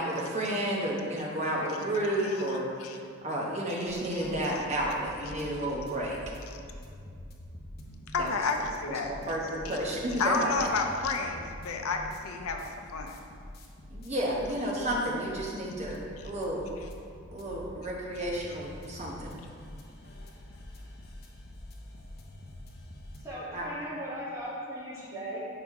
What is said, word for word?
with a friend, or, you know, go out with a group, or, uh, you know, you just needed that outlet. You needed a little break. Okay, I can see that. First impression. I don't know about friends, but I can see having some fun. Yeah, you know, something. You just need to, a little, a little recreational something. So, kind of what I thought for you today